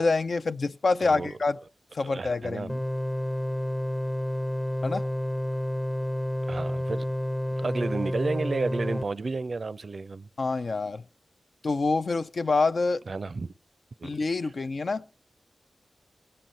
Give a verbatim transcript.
जाएंगे, फिर जिस्पा से आगे का सफर तय करेंगे, है ना। हाँ फिर अगले दिन निकल जाएंगे ले, अगले दिन पहुंच भी जाएंगे आराम से ले हम। हाँ यार, तो वो फिर उसके बाद है ना ले ही रुकेंगे, है ना।